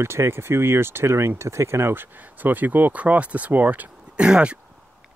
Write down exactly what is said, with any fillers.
will take a few years tillering to thicken out. So if you go across the sward at